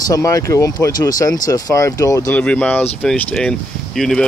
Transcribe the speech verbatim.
Nissan Micra one point two a centre, five door delivery miles, finished in University.